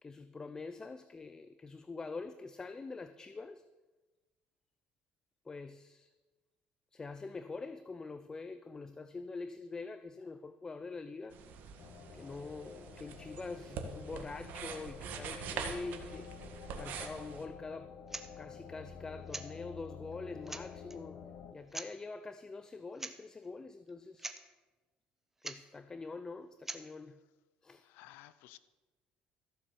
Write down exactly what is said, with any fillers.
que sus promesas, que, que sus jugadores que salen de las Chivas, pues se hacen mejores, como lo fue, como lo está haciendo Alexis Vega, que es el mejor jugador de la liga, que no, que en Chivas es un borracho y que sabe que marcaba un gol cada, casi casi cada torneo, dos goles máximo, y acá ya lleva casi doce goles, trece goles, entonces pues está cañón, ¿no? Está cañón. Ah, pues